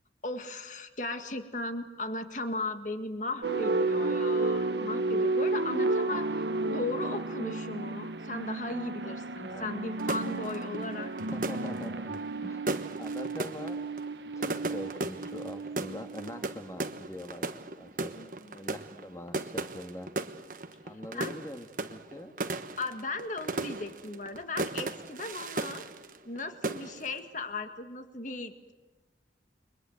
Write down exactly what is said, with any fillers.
Of, gerçekten Anathema beni mahvediyor ya, mahvediyor. Bu arada Anathema doğru okunuşu mu? Sen daha iyi bilirsin. Sen bir fanboy olarak. Anathema Türkçe okunuşu aslında. Anathema diyorlar. Anathema şeklinde. Anlamını biliyor musun peki? Aa, ben de onu diyecektim bu arada. Ben eskiden onu nasıl bir şeyse artık, nasıl bir